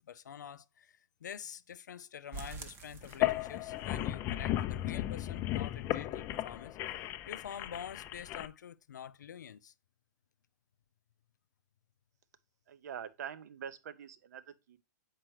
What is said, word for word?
personas. This difference determines the strength of relationships. When you connect with a real person, not a digital performance, you form bonds based on truth, not illusions. Uh, yeah, time investment is another key